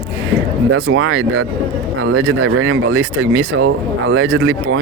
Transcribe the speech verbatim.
That's why that alleged Iranian ballistic missile allegedly pointed